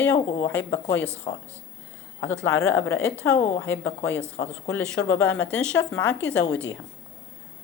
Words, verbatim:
وهيبقى كويس خالص. هتطلع الرقه برقتها وهيبقى كويس خالص. كل الشوربه بقى ما تنشف معاكي زوديها.